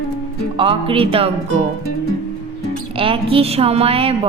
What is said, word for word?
অকৃতজ্ঞ। একই সময়ে